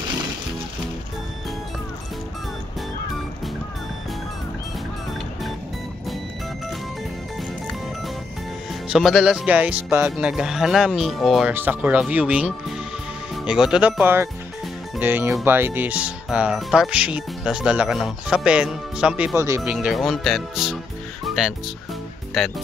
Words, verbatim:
So madalas guys, pag naghahanami or sakura viewing, you go to the park, then you buy this uh, tarp sheet, tas dala ka ng sapin. Some people, they bring their own tents. Tents. Tents.